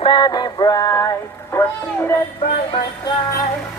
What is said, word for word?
Fanny Bright was seated by my side.